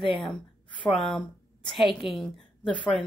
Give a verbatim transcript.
them from taking the friends